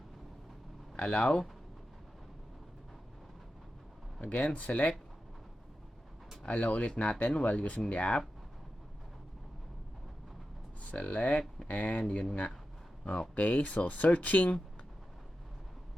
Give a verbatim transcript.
Allow. Again, select. Allow ulit natin while using the app. Select. And yun nga. Okay, so searching.